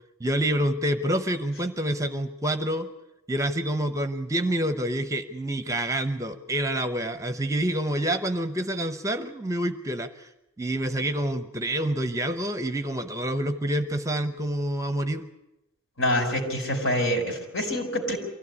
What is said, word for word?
Yo le pregunté, profe, ¿con cuánto me sacó un cuatro? Y era así como con diez minutos. Y yo dije, ni cagando, era la wea. Así que dije como ya cuando me empieza a cansar, me voy piola. Y me saqué como un tres, un dos y algo. Y vi como todos los, los culiados empezaban como a morir. No, es que ese fue. Ese encuentro